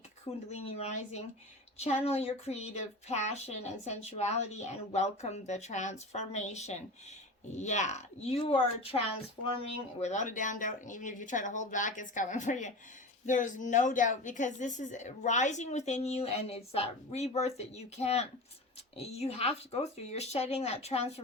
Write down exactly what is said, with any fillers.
Kundalini rising. Channel your creative passion and sensuality and welcome the transformation. Yeah, you are transforming without a damn doubt. And even if you try to hold back, it's coming for you. There's no doubt, because this is rising within you, and it's that rebirth that you can't, you have to go through. You're shedding that transformation.